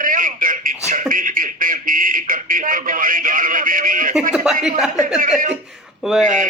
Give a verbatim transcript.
छब्बीस किस्तें थी, इकतीस तो तुम्हारी गांड में बेबी है।